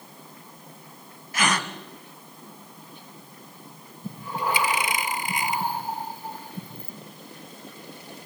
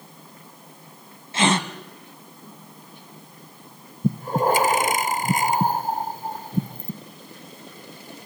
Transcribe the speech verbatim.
(no speech)